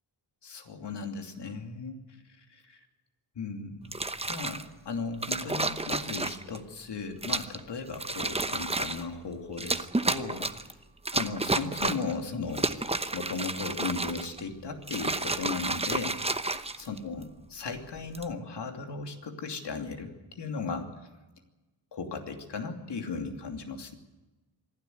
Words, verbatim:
そうなんですね。うん。まあ、あの、ほんとにまず一つ、まあ、例えばこう簡単な方法ですと、あの、そもそもその、もともと運動していたっていうことなので、その、再開のハードルを低くしてあげるっていうのが効果的かなっていう風に感じます。